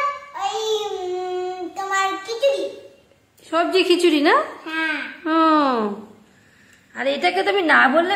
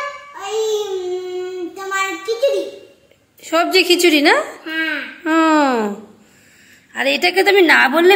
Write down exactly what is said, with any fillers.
তোমার খিচুড়ি সবজি খিচুড়ি না হ্যাঁ আর এটাকে তুমি না বললে